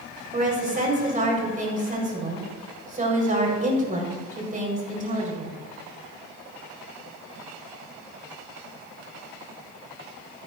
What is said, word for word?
For as the senses are to things sensible, so is our intellect to things intelligible.